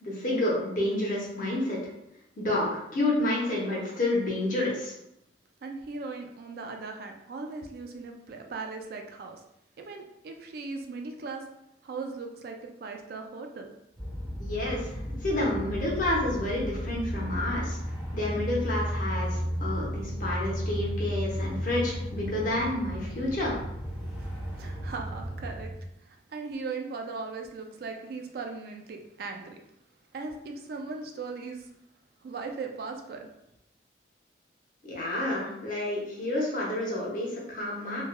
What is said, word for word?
The Sigurd, dangerous mindset. Dog, cute mindset but still dangerous. And heroine, on the other hand, always lives in a pla- palace-like house. Even if she is middle class, house looks like a five-star hotel. Yes, see, the middle class is very different from ours. Their middle class has uh, the spiral staircase and fridge bigger than my future. Haha, correct. And heroine father always looks like he's permanently angry, as if someone stole his Wi-Fi password. Yeah, like hero's father is always a calm man